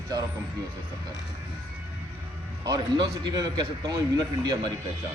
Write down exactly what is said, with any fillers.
चारों कंपनियों से, सरकारी कंपनियों से। और हिंडौन सिटी में मैं कह सकता हूँ यूनिट इंडिया हमारी पहचान।